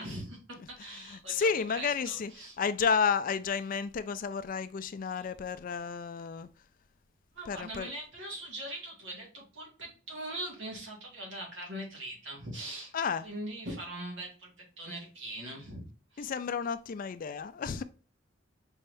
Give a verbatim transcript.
Sì, Facciamo magari questo. sì. Hai già, hai già in mente cosa vorrai cucinare per, eh, Ma per, guarda, me per- l'hai appena suggerito tu, hai detto polpettone, ho pensato che ho della carne trita. Ah, Quindi farò un bel polpettone ripieno. mi sembra un'ottima idea.